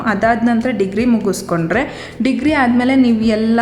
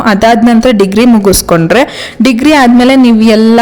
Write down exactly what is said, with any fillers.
ಅದಾದ ನಂತರ degree ಮುಗಿಸ್ಕೊಂಡ್ರೆ degree ಆದಮೇಲೆ ನೀವು ಎಲ್ಲ